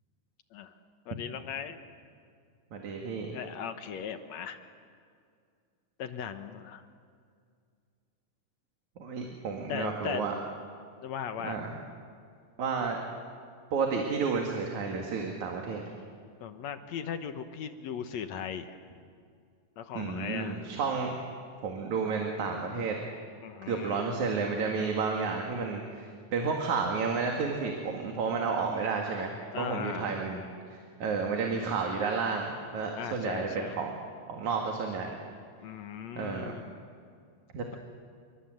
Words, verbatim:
อ่ะสวัสดีน้องไนท์มาดีพี่เอ้ยโอเคมาแต่หนังเหรอโอ้ยผมแต่อยากแต่รู้ว่าว่าว่าอ่าว่าปกติพี่ดูเป็นสื่อไทยหรือสื่อต่างประเทศส่วนมากพี่ถ้า YouTube พี่ดูสื่อไทยแล้วขออืมงน้องไนท์อ่ะช่องผมดูเป็นต่างประเทศอืเกือบร้อยเปอร์เซ็นต์มเลยมันจะมีบางอย่างที่มันเป็นพวกข่าวเงี้ยมันก็จะขึ้นฟีดผมเพราะมันเอาออกไม่ได้ใช่ไหมเพอ่าราะผมออ่ายู่ไทยมันเออมันจะมีข่าวอยู่ด้านล่างแล้วอ่าส่วนใหญ่ใช่ใช่จะเป็นของของนอกก็ส่วนใหญ่อืเออมแล้ว